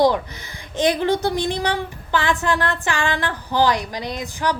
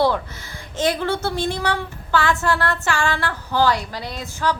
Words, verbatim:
এগুলো তো মিনিমাম পাঁচ আনা চার আনা হয়, মানে সব